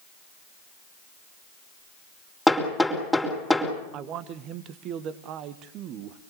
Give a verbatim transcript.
I wanted him to feel that I, too,